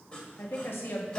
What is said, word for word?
I think I see a